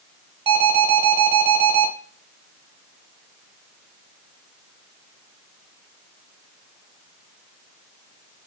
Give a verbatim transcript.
(no speech)